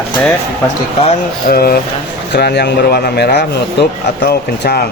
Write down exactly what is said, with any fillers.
Pastikan eh, keran yang berwarna merah menutup atau kencang.